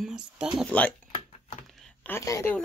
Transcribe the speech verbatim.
my stuff. Like, I can't do